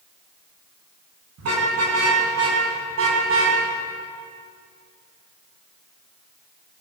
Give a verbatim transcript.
(no speech)